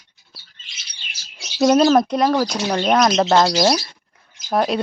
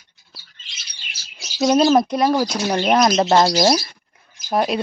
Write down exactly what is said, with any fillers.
இது வந்து நம்ம கிழங்கு வச்சுருந்தோம் இல்லையா அந்த பேகு இது